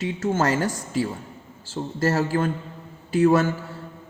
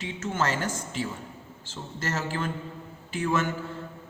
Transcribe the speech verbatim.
T two minus T one. So they have given T one